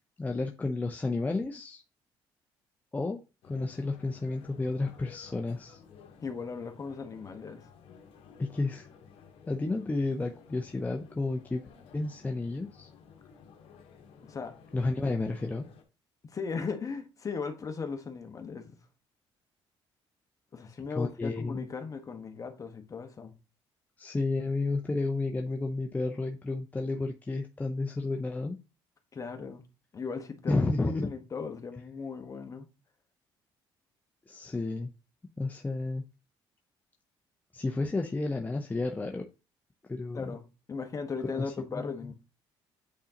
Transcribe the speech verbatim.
Hablar con los animales o conocer los pensamientos de otras personas. Igual hablar con los animales. Es que es- a ti no te da curiosidad como que piensan ellos. O sea, Los animales me refiero. sí, sí, igual por eso los animales. O sea, sí me Como gustaría que comunicarme con mis gatos y todo eso. sí, a mí me gustaría comunicarme con mi perro y preguntarle por qué es tan desordenado. Claro. Igual si te responden y todo, sería muy bueno. Sí, o sea, si fuese así de la nada sería raro, pero Claro. Imagínate ahorita yendo a tu perro y conociendo...